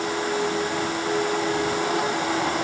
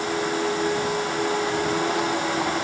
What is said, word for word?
(no speech)